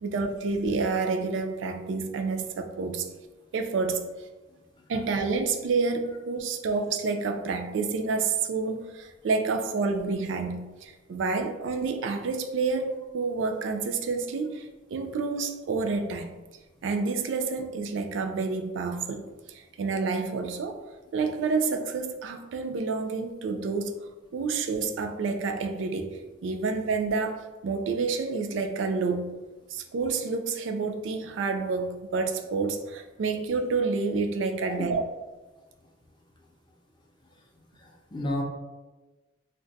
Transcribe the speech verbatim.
Without the uh, regular practice and supports efforts, a talents player who stops like a practicing a soon like a fall behind, while on the average player who work consistently improves over a time. And this lesson is like a very powerful in a life also, like where a success often belonging to those who shows up like a everyday even when the motivation is like a low. Schools looks about the hard work, but sports make you to leave it like a day. Now